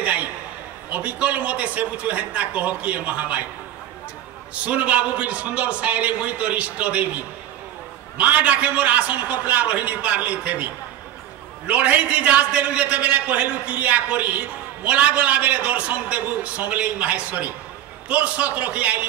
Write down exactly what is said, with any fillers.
गाई अबिकल मते से बुझु हेंता कह किए महामाई सुन बाबू बिन सुंदर सायरे मुई तोर इष्ट देवी माँ डाके मोर आसन कपला रही नहीं पारली थेबी लड़ई थी जास देलु जेते बेले कहलु क्रिया करी मोला गला बेले दर्शन देबु समलेई माहेश्वरी तोर सत रखी आइली